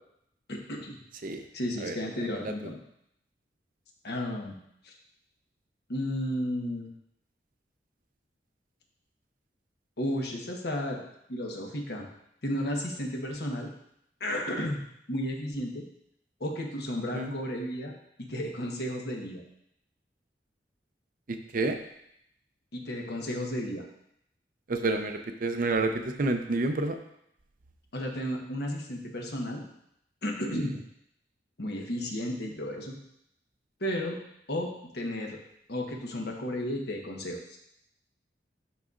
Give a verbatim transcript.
Sì, Sì, sì, vabbè, sicuramente dirò la la B. B. Ah. Mm, Uy, esta está filosófica. Tener un asistente personal muy eficiente o que tu sombra Ok. cobre vida y te dé consejos de vida. ¿Y qué? Y te dé consejos de vida. Espera, ¿me repites? ¿Me lo repites que no entendí bien, por favor? O sea, tener un asistente personal muy eficiente y todo eso. Pero, o tener, o que tu sombra cobre vida y te dé consejos.